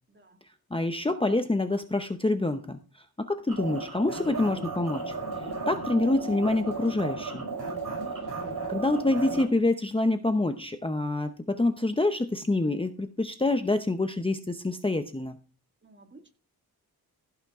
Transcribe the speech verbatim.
А еще полезно иногда спрашивать у ребенка, а как ты думаешь, кому сегодня можно помочь? Так тренируется внимание к окружающим. Когда у твоих детей появляется желание помочь, а, ты потом обсуждаешь это с ними или предпочитаешь дать им больше действовать самостоятельно?